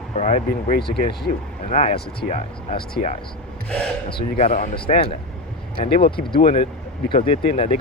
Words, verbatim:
all right, being waged against you and I as the T Is, as T Is. And so you got to understand that. And they will keep doing it because they think that they